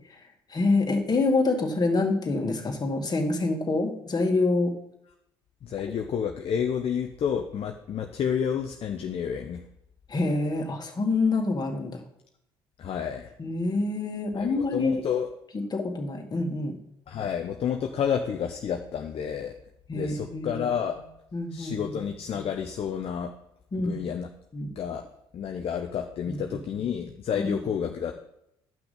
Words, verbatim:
へえ、え、英語だとそれなんて言うんですか？その専、専攻材料。材料工学、英語で言うと、マ Materials Engineering。へえ、あ、そんなのがあるんだ。はい。へえ、あはい、もともんまりと、聞いたことない。うん。はい、もともと科学が好きだったんで、へで、そこかえ、らうん仕事につながりそうなうんうん。分野なうんが何があるかって見たときに、材料うん工学だっ